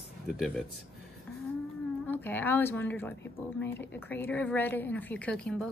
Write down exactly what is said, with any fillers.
the divots. Uh, okay, I always wondered why people made it a creator. I've read it in a few cooking books.